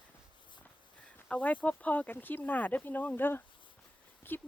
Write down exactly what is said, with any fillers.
เอาไว้พบพ่อกันคลิปหน้าเด้อพี่น้องเด้อคลิป